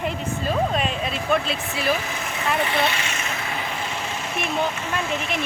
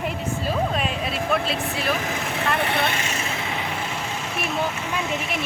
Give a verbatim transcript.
সেই দিছিলোঁ ৰিপৰ্ট লিখিছিলোঁ তাৰ ওপৰত সি মোক ইমান দেৰিকৈ